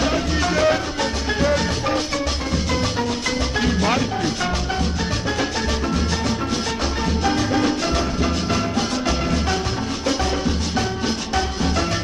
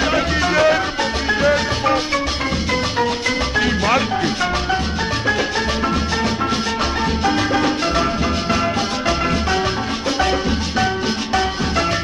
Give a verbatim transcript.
Está Guillermo, Guillermo y Márquez.